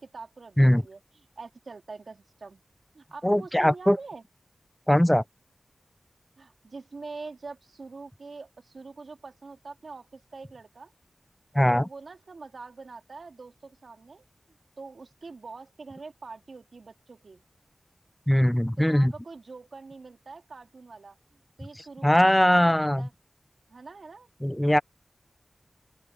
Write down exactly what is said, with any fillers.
किताब को रख हम्म। देती है। ऐसे चलता है इनका सिस्टम। वो आपको वो क्या सीन आपको? याद है कौन सा? जिसमें जब सुरु के सुरु को जो पसंद होता है अपने ऑफिस का एक लड़का, तो हाँ। वो ना इसका मजाक बनाता है दोस्तों के सामने। तो उसके बॉस के घर में पार्टी होती है बच्चों की। हम्म हम्म तो वहां हम्म, पर कोई जोकर नहीं मिलता है कार्टून वाला। तो ये सुरु को पसंद आ हाँ। जाता है है ना, है ना। या